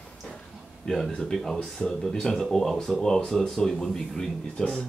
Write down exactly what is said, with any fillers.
Yeah, there's a big ulcer, but this one's an old ulcer. Old ulcer, so it won't be green. It's just mm.